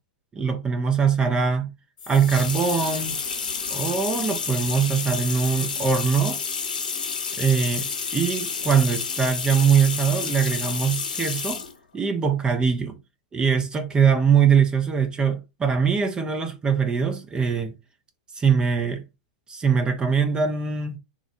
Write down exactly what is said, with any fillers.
Lo ponemos a asar a- al carbón o lo podemos asar en un horno. Eh, y cuando está ya muy asado, le agregamos queso y bocadillo. Y esto queda muy delicioso. De hecho, para mí es uno de los preferidos. Eh, si me, si me recomiendan